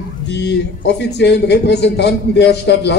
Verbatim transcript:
Die offiziellen Repräsentanten der Stadt